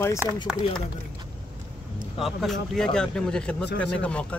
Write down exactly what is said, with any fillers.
भाई से हम शुक्रिया अदा करेंगे। आपका शुक्रिया कि आपने मुझे खिदमत करने का मौका